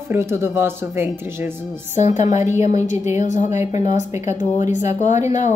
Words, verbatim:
fruto do vosso ventre, Jesus. Santa Maria, Mãe de Deus, rogai por nós, pecadores, agora e na